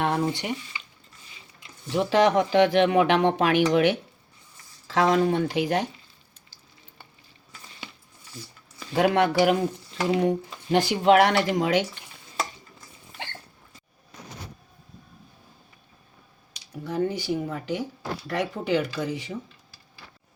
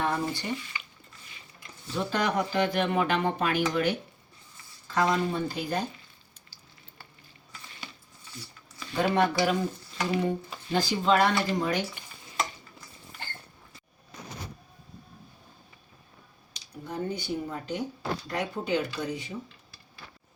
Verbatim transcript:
ખાવાનું છે. જોતા હોત જ મોઢામાં પાણી વળે, ખાવાનું મન થઈ જાય. ગરમા ગરમ ચૂરમું નસીબવાળાને જ મળે. ગાર્નિશિંગ માટે ડ્રાયફ્રૂટ એડ કરીશું.